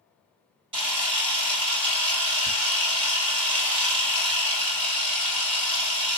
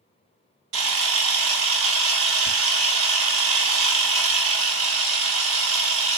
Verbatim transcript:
(no speech)